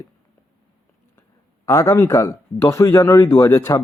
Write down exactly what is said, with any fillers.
আগামীকাল দশই জানুয়ারি দু হাজার ছাব্বিশ